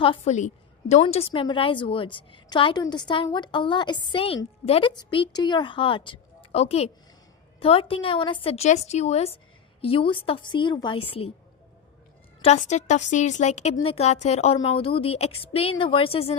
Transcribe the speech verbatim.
thoughtfully. Don't just memorize words. Try to understand what Allah is saying. Let it speak to your heart. Okay. Third thing I want to suggest you is use tafsir wisely. Trusted tafsirs like Ibn Kathir or Maududi explain the verses in